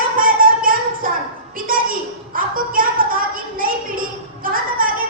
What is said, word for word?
फायदा और क्या नुकसान? पिताजी, आपको क्या पता कि नई पीढ़ी कहां तक आगे